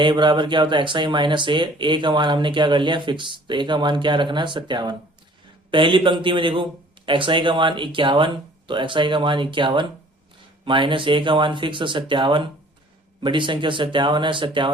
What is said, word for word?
ए बराबर क्या होता है एक्स आई माइनस ए, ए का मान हमने क्या कर लिया फिक्स, तो ए का मान क्या रखना है सत्तावन। पहली पंक्ति में देखो एक्स आई का मान इक्यावन, तो एक्स आई का मान इक्यावन माइनस ए का मान फिक्स सत्तावन, बड़ी संख्या सत्तावन है, सत्तावन